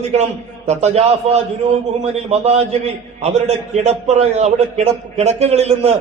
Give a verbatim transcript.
അവരുടെ കിടപ്പറ അവരുടെ കിടക്കകളിൽ നിന്ന്